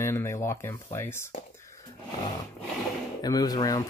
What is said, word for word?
in and they lock in place. Uh, it moves around